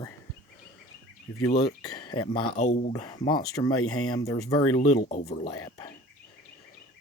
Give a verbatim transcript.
If you look at my old Monster Mayhem, there's very little overlap.